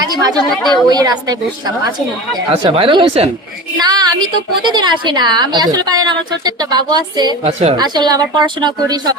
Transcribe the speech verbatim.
আগে মাঝে মধ্যে ওই রাস্তায় বসতাম মাঝে মধ্যে। আচ্ছা, ভাইরাল হয়েছেন? না, আমি তো প্রতিদিন আসি না, আমি আসলে পারেন আমার ছোট্ট একটা বাবু আছে, আসলে আমার পড়াশোনা করি সব